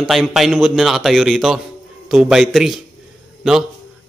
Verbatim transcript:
tayong pine wood na nakatayo rito. two by three. No?